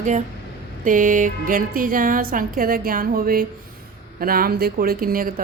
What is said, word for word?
ਗਿਆ ਤੇ ਗਿਣਤੀ ਜਾਂ ਸੰਖਿਆ ਦਾ ਗਿਆਨ ਹੋਵੇ। ਰਾਮ ਦੇ ਕੋਲੇ ਕਿੰਨੀਆਂ ਕਿਤਾਬਾਂ